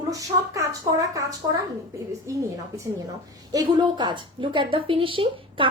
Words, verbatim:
এগুলো সব কাজ করা কাজ করা ই নিয়ে নাও, পিছে নিয়ে নাও, এগুলোও কাজ। Look at the finishing,